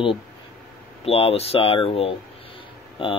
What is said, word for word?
little blob of solder will